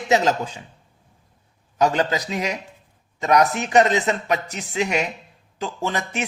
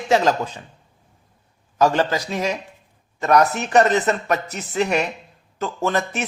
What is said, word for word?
देखते हैं अगला क्वेश्चन। अगला प्रश्न है तिरासी का रिलेशन पच्चीस से है तो उनतीस